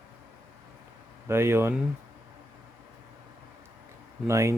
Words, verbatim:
rayon nine